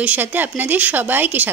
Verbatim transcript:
সাথে আপনাদের সবাইকে